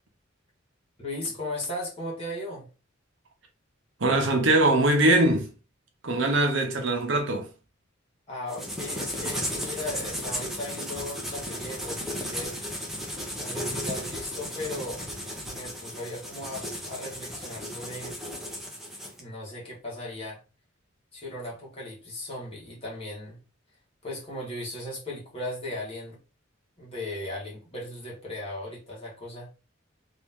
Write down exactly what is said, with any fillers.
Luis, ¿cómo estás? ¿Cómo te ha ido? Hola Santiago, muy bien, con ganas de charlar un rato. Ah, ok, es que, es que mira, estaba ahorita viendo la serie de Goku, ¿cierto? No sé si la has visto, pero me puso ya como a, a reflexionar sobre no sé qué pasaría si hubiera un apocalipsis zombie. Y también, pues como yo he visto esas películas de Alien, de Alien versus Depredador y toda esa cosa,